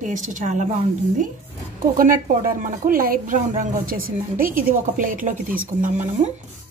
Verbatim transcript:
Taste చాలా బాగుంటుంది. Coconut powder మనకు లైట్ బ్రౌన్ రంగు వచ్చేసిందండి. ఇది ఒక ప్లేట్లోకి తీసుకుందాం మనము.